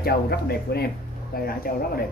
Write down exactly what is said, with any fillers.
trâu rất đẹp của anh em. Đây là trâu rất là đẹp.